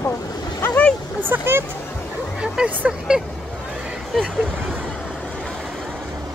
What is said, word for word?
Oh. Aray! Ang sakit! Ang sakit!